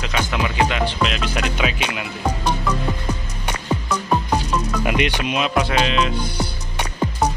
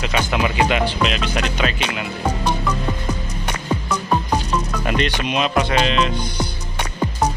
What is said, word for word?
ke customer kita supaya bisa di tracking nanti. Nanti semua proses